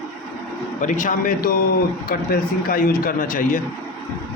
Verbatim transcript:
परीक्षा में तो कट पेंसिल का यूज करना चाहिए।